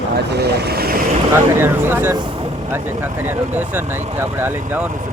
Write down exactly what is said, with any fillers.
આજે ખાખરિયાનું સ્ટેશન આજે ખાખરિયાનું સ્ટેશન અહીંથી આપણે હાલી જવાનું છે